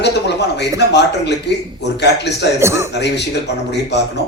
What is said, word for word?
மூலமா நம்ம என்ன மாற்றங்களுக்கு ஒரு கேட்டலிஸ்டா இருந்து நிறைய விஷயங்கள் பண்ண முடியும் பார்க்கணும்.